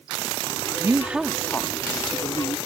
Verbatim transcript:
You have cause to believe